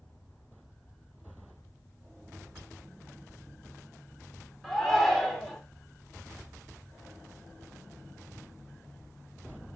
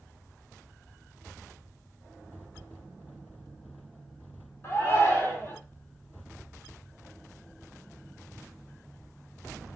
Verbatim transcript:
(no speech)